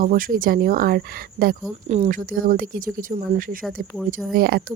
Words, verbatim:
অবশ্যই জানিও। আর দেখো সত্যি কথা বলতে কিছু কিছু মানুষের সাথে পরিচয় হয়ে এত